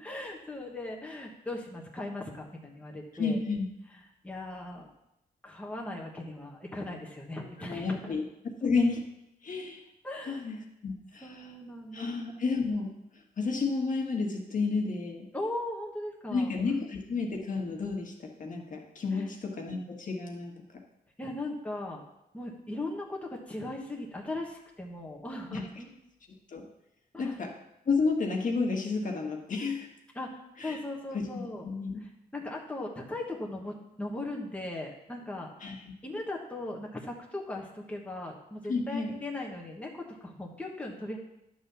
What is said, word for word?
そうで「どうします？買いますか？」みたいに言われて「いや買わないわけにはいかないですよね」みたいな。やっぱりさすがにそうなんだ。えでも私も前までずっと犬で、おお、本当ですか？なんか猫初めて飼うのどうでしたか？なんか気持ちとかなんか違うなとか。いやなんかもういろんなことが違いすぎて新しくてもいやちょっとなんかコスモって鳴き声が静かだなっていうあそうそうそうそうなんかあと高いとこ登登るんでなんか犬だとなんか柵とかしとけばもう絶対に出ないのに猫とかもぴょんぴょん飛び